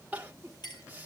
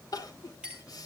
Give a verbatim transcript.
(no speech)